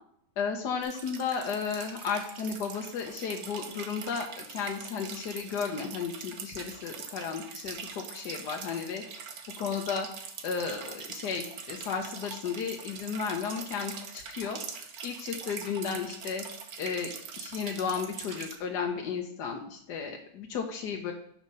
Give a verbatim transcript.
Eee, sonrasında, eee, artık, hani, babası şey, bu durumda kendisi, hani, dışarıyı görmüyor. Hani, çünkü dışarısı karanlık, dışarıda çok şey var, hani, ve bu konuda, ııı, şey, eee, sarsılırsın diye izin vermiyor ama kendisi çıkıyor. İlk çıktığı günden, işte, eee, yeni doğan bir çocuk, ölen bir insan, işte, birçok şeyi bö